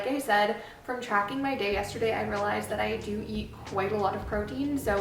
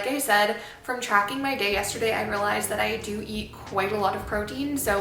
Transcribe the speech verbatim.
Like I said, from tracking my day yesterday, I realized that I do eat quite a lot of protein. So